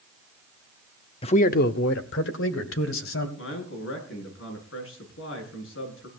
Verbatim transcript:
If we are to avoid a perfectly gratuitous assembly, I uncle reckoned upon a fresh supply from subterranean